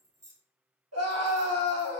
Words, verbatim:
(no speech)